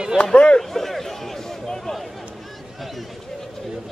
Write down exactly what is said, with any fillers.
One bird.